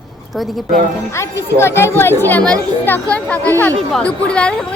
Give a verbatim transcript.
তো ওইদিকে plan plan আর পিসি ওটাই বলছিলাম, বলে পিসি তখন সকাল খাবি দুপুরবেলা